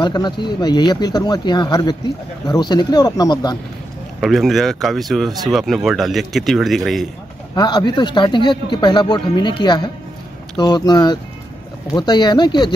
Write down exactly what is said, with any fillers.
करना चाहिए। मैं यही अपील करूंगा कि यहाँ हर व्यक्ति घरों से निकले और अपना मतदान। अभी हमने देखा काफ़ी सुबह सुबह अपने वोट डाल दिया, कितनी भीड़ दिख रही है? हाँ, अभी तो स्टार्टिंग है क्योंकि पहला वोट हम ही ने किया है। तो होता ही है ना कि